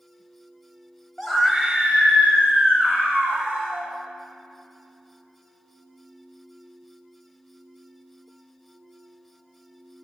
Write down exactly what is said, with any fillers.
(no speech)